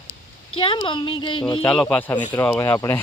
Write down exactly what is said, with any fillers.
ક્યાં મમ્મી ગઈ? તો ચાલો પાછા મિત્રો હવે આપણે